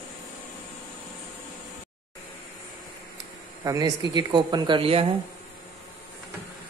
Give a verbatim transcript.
हमने इसकी किट को ओपन कर लिया है।